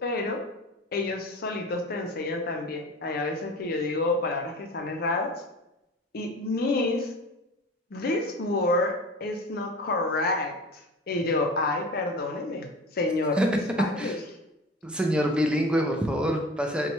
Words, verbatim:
pero ellos solitos te enseñan también. Hay a veces que yo digo palabras que están erradas. It means this word is not correct. Y yo, ay, perdóneme, señor. Señor bilingüe, por favor, pase